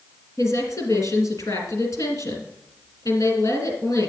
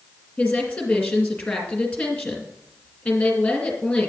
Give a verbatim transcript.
His exhibitions attracted attention, and they led at length